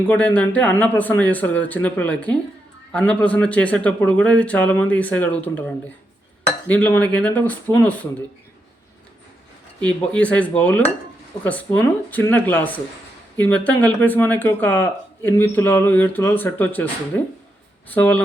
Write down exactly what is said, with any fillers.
ఇంకోటి ఏంటంటే అన్నప్రసన్న చేస్తారు కదా చిన్నపిల్లలకి, అన్నప్రసన్న చేసేటప్పుడు కూడా ఇది చాలామంది ఈ సైజ్ అడుగుతుంటారండి. దీంట్లో మనకి ఏంటంటే ఒక స్పూన్ వస్తుంది, ఈ ఈ సైజ్ బౌలు, ఒక స్పూను, చిన్న గ్లాసు, ఇది మొత్తం కలిపేసి మనకి ఒక ఎనిమిది తులాలు ఏడు తులాలు సెట్ వచ్చేస్తుంది. సో వాళ్ళ